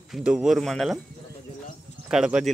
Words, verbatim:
దువ్వూరు మండలం, కడప జిల్లా.